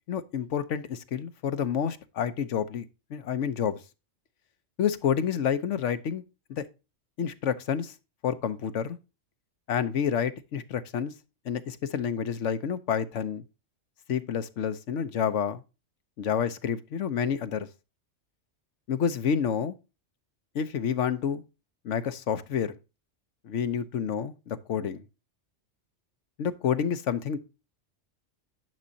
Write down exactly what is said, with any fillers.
you know important skill for the most I T jobly I mean jobs, because coding is like you know writing the instructions for computer, and we write instructions in a special languages like you know Python, C++, you know Java, JavaScript, you know many others, because we know if we want to make a software, we need to know the coding. You know coding is something